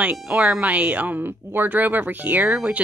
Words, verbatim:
like, or my um wardrobe over here, which